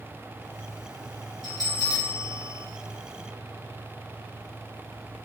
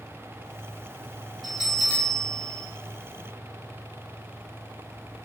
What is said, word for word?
(no speech)